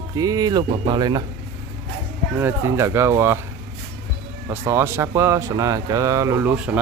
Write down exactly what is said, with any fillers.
tí lúc mà bao lên nè nên là xin chào các bạn và xóa sắp á, sau này cho lú lú sau